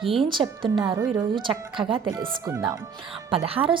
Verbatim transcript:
ఏం చెప్తున్నారో ఈరోజు చక్కగా తెలుసుకుందాం. పదహారు